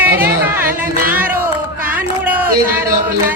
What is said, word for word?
મારો કાનુડો